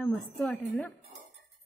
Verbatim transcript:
मस्त वाटेल ना.